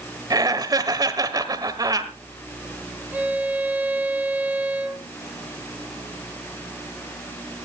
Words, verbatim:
(no speech)